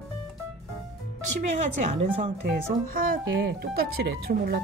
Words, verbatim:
침해하지 않은 상태에서 하악에 똑같이 레트로몰라